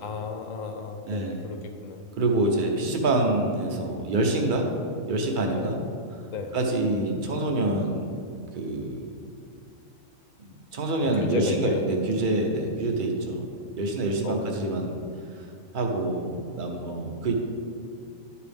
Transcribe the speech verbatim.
아 네. 그러겠구나. 그리고 이제 피시방에서 열 시인가 열 시 반인가 네. 까지 청소년 그 청소년 열 시인가 규제되는 네 규제 네 규제돼 있죠. 열 시나 열 시 반 어. 까지만 하고 나 뭐 그